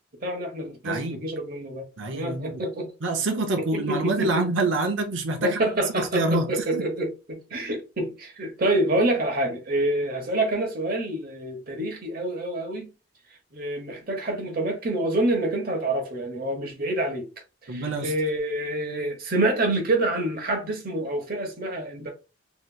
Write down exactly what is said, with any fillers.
بتاع ان احنا نتصل لعيب، نجرب منه ده. لعيب. لا، ثقتك والمعلومات اللي عندها اللي عندك مش محتاج حتى تسمع اختيارات. طيب هقول لك على حاجه، إيه، هسألك انا سؤال آه، تاريخي قوي قوي قوي، محتاج حد متمكن، واظن انك انت هتعرفه يعني، هو مش بعيد عليك. ربنا يستر. إيه، سمعت قبل كده عن حد اسمه او فئه اسمها